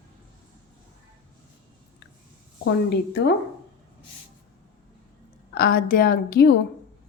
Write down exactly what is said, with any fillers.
ಕೊಂಡಿತು. ಆದಾಗ್ಯೂ